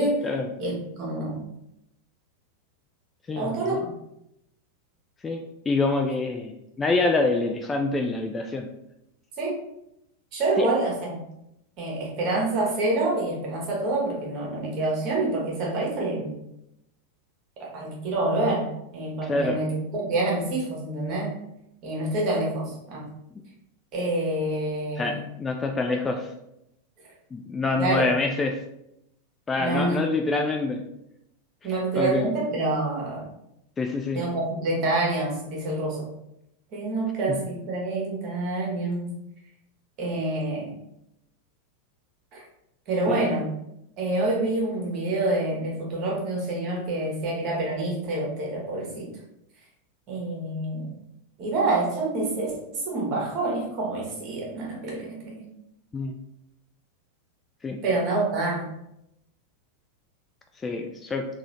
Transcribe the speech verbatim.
claro, y es como, como sí, todo loco. sí. Y como que nadie habla del elefante en la habitación. Sí, yo igual, Sí, o sea, eh, esperanza cero y esperanza todo porque no, no me queda opción y porque es el país al, al que quiero volver, eh, con- en claro. el que quiero criar a mis hijos, ¿entendés? Y no estoy tan lejos. Ah. O Eh, sea, no estás tan lejos. No nueve claro, meses. Pa, no, no, no no literalmente. no literalmente, Ok. pero Sí, sí, tengo sí. casi treinta años, dice el ruso. Tengo casi treinta años. Eh, pero Sí. bueno, eh, hoy vi un video de, de Futurock de un señor que decía que era peronista y botero, pobrecito. Eh, y nada, yo es, es es un bajón, es como decir, nada, pero, este, Mm, sí. pero no, nada. Sí. Yo